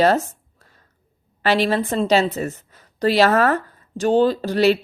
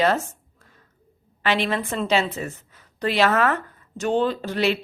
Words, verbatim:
and even sentences. तो यहाँ जो रिलेट